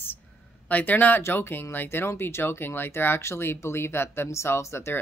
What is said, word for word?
Like, they're not joking. Like, they don't be joking. Like, they actually believe that themselves, that they're